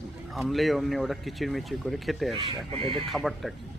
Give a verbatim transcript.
আনলেই অমনি ওরা কিচিরমিচির করে খেতে আসে। এখন এদের খাবারটা কি?